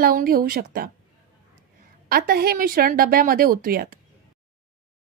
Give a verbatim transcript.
लावून घेऊ शकता। आता हे मिश्रण डब्यामध्ये ओतूयात।